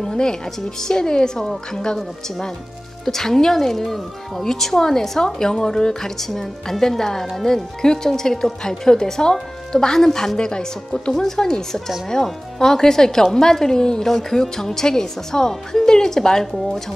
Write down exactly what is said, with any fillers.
때문에 아직 입시에 대해서 감각은 없지만 또 작년에는 유치원에서 영어를 가르치면 안 된다라는 교육정책이 또 발표돼서 또 많은 반대가 있었고 또 혼선이 있었잖아요. 아, 그래서 이렇게 엄마들이 이런 교육정책에 있어서 흔들리지 말고